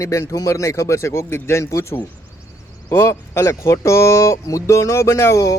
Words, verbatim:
બેન ઠુમર નહીં ખબર છે, કોક દીક જઈને પૂછવું હો. એટલે ખોટો મુદ્દો ન બનાવો,